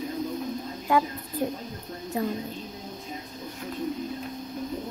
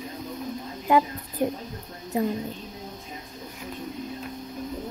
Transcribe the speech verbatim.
That's to Johnny.